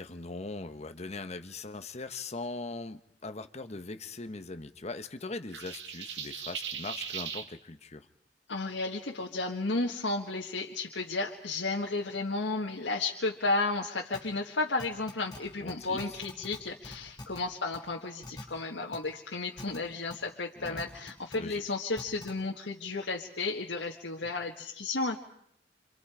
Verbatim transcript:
dire non ou à donner un avis sincère sans avoir peur de vexer mes amis, tu vois? Est-ce que tu aurais des astuces ou des phrases qui marchent, peu importe la culture? En réalité, pour dire non sans blesser, tu peux dire: «J'aimerais vraiment, mais là, je peux pas, on se rattrape une autre fois», par exemple, hein. Et puis bon, pour une OK. critique, commence par un point positif quand même avant d'exprimer ton avis, hein, ça peut être pas mal. En fait, Logique. l'essentiel, c'est de montrer du respect et de rester ouvert à la discussion, hein.